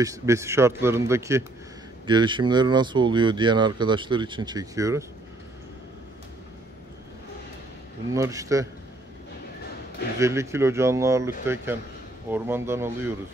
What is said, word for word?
Besi şartlarındaki gelişimleri nasıl oluyor diyen arkadaşlar için çekiyoruz. Bunlar işte yüz elli kilo canlı ağırlıktayken ormandan alıyoruz.